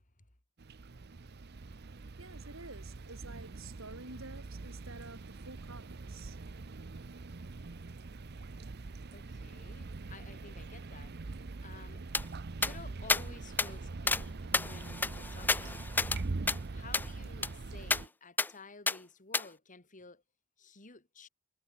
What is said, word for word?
Yes, it is. It's like storing dips instead of the full copies. Okay, I, I think I get that. Um, Twitter always feels big when it talks. How do you say a tile-based world can feel huge?